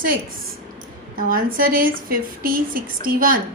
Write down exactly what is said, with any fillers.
six. Now answer is fifty, sixty-one.